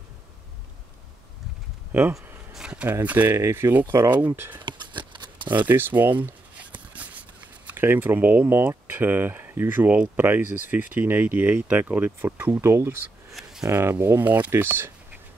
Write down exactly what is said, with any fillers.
Yeah, and uh, if you look around, uh, this one came from Walmart. Uh, usual price is fifteen eighty-eight. I got it for two dollars. Uh, Walmart is